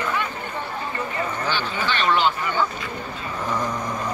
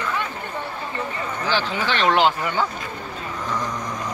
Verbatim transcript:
누나 동영상에 올라왔어 설마?